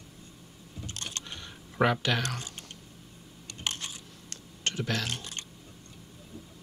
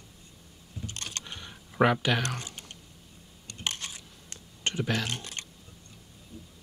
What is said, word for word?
wrap down to the bend.